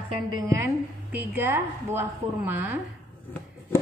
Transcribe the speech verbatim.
Dengan tiga buah kurma.